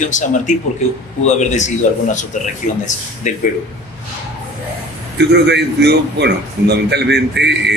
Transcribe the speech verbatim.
San Martín, porque pudo haber decidido algunas otras regiones del Perú? Yo creo que, yo, bueno, fundamentalmente